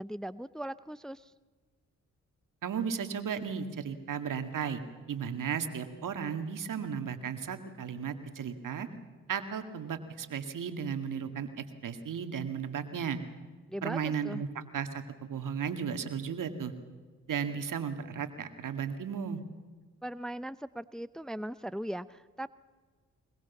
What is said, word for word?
dan tidak butuh alat khusus. Kamu bisa coba nih cerita berantai, di mana setiap orang bisa menambahkan satu kalimat ke cerita atau tebak ekspresi dengan menirukan ekspresi dan menebaknya. Ide bagus Permainan tuh. adu fakta satu kebohongan juga seru juga tuh, dan bisa mempererat keakraban timu. Permainan seperti itu memang seru ya, tapi